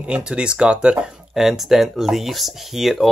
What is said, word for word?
into this gutter and then leaves here on